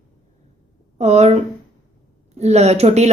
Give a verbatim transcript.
और छोटी